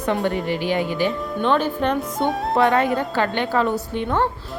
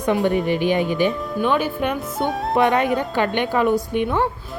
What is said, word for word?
ಕೋಸಂಬರಿ ರೆಡಿಯಾಗಿದೆ ನೋಡಿ friends. Super ಆಗಿರೋ ಕಡಲೆಕಾಳು ಉಸ್ಲಿನೂ